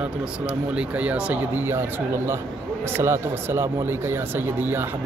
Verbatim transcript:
अस्सलातु वस्सलामु अलैका या सय्यदी या रसूल अल्लाह, अस्सलातु वस्सलामु अलैका या सय्यदी या